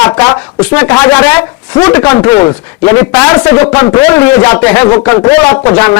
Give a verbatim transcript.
आपका, उसमें कहा जा रहा है फुट कंट्रोल्स, यानी पैर से जो कंट्रोल लिए जाते हैं वो कंट्रोल आपको जानना